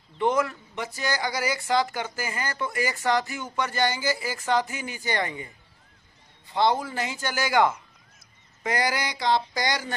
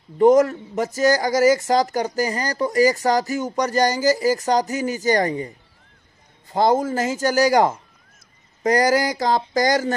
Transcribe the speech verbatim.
दो बच्चे अगर एक साथ करते हैं तो एक साथ ही ऊपर जाएंगे, एक साथ ही नीचे आएंगे। फाउल नहीं चलेगा, पैरें का पैर